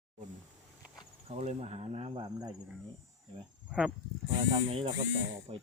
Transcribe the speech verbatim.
คนเขาเลยมาหาน้ำว่ามันได้อยู่ตรงนี้ใช่ไหมครับพอทำอย่างนี้เราก็ต่อไป